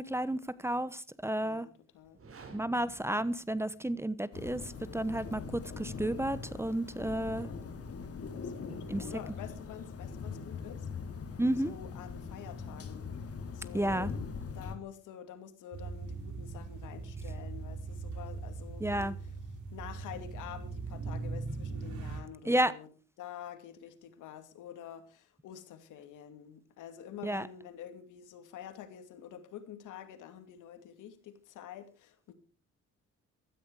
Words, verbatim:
Kleidung verkaufst. Äh, Mamas abends, wenn das Kind im Bett ist, wird dann halt mal kurz gestöbert und äh, im Second. Weißt du, was, weißt du, was gut ist? Mhm. So an Feiertagen. So, ja. Da musst du, da musst du dann die guten Sachen reinstellen, weißt du, so also ja. nach Heiligabend, die paar Tage weißt, zwischen den Jahren oder ja. so. Da geht richtig was. Oder Osterferien. Also immer ja. wenn, wenn irgendwie so Feiertage sind oder Brückentage, da haben die Leute richtig Zeit. Und